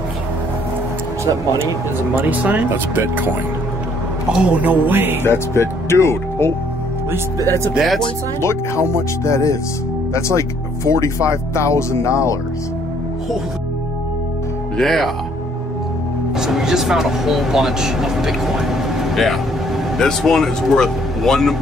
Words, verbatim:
Is that money? Is a money sign? That's Bitcoin. Oh, no way. That's Bit... Dude. Oh. That's a Bitcoin that's, sign? Look how much that is. That's like forty-five thousand dollars. Oh. Yeah. So we just found a whole bunch of Bitcoin. Yeah. This one is worth one